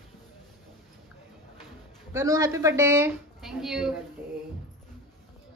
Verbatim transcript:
Ganu happy birthday. Thank you.